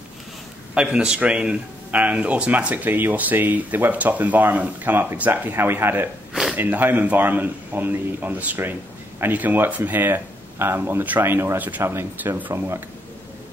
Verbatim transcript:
Open the screen and automatically you'll see the WebTop environment come up exactly how we had it in the home environment on the, on the screen. And you can work from here um, on the train or as you're travelling to and from work.